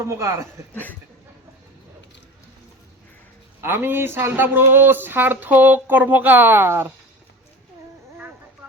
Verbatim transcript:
আমি শান্তাবুড়ো সার্থক কর্মকার।